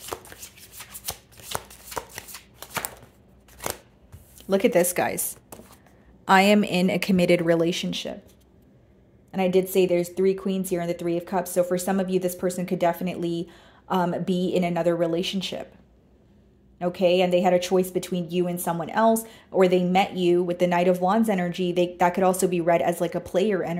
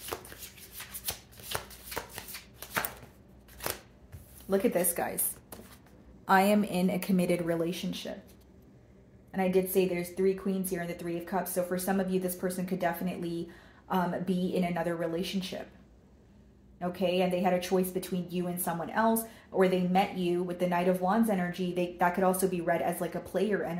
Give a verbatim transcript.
Look at this, guys. I am in a committed relationship. And I did say there's three queens here and the three of cups. So for some of you, this person could definitely um, be in another relationship. Okay, and they had a choice between you and someone else, or they met you with the Knight of Wands energy. They, that could also be read as like a player energy.